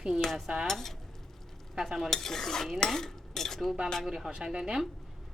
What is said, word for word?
পেঁয়াজ আর কাঁচামরিচ কুচি দিয়ে না একটু বালা করে হসাই দিলাম।